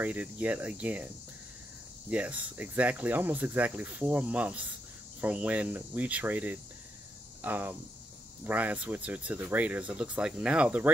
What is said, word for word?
yet again. Yes, exactly, almost exactly four months from when we traded um, Ryan Switzer to the Raiders. It looks like now the Raiders